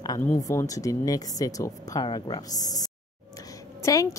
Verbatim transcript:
and move on to the next set of paragraphs. Thank you.